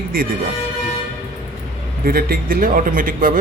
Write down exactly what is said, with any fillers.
tick দিয়ে দেবা, দুইটা টিক দিলে অটোমেটিকভাবে